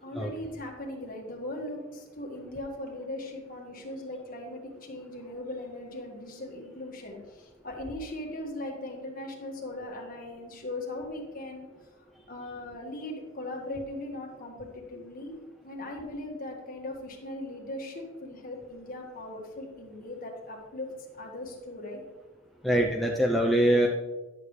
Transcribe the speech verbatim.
Already it's happening, right? The world looks to India for leadership on issues like climatic change, renewable energy, and digital inclusion. Uh, initiatives like the International Solar Alliance shows how we can uh, lead collaboratively, not competitively. And I believe that kind of visionary leadership will help India powerful in way that uplifts others too, right? Right, that's a lovely